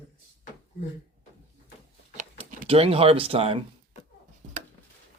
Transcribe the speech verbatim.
During harvest time,